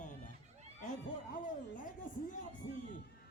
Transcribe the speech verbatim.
And for our legacy F C